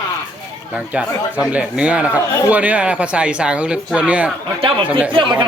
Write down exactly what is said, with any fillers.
หลังจากสำเร็จเนื้อนะครับคั่วเนื้อนะภาษาอีสานเขาเรียกคั่วเนื้อสำเร็จ